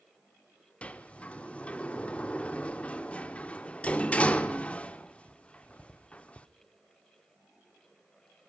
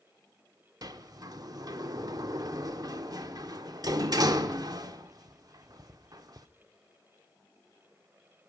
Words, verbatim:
(no speech)